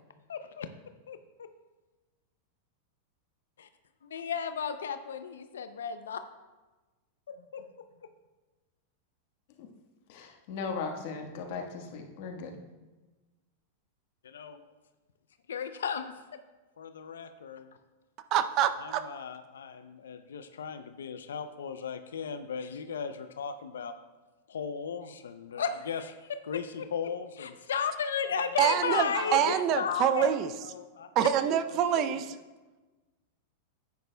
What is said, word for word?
Bigyan bokep when he said Reza. No, Roxanne, go back to sleep. We're good. You know, here he comes. For the record, I'm, uh, I'm uh, just trying to be as helpful as I can, but you guys are talking about poles and uh, I guess greasy poles. And stop it! And the, and the police. And the police.